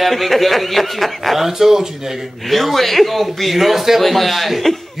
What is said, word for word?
Have me come and get you. I told you, nigga. You, you ain't gonna be. You don't step on my shit.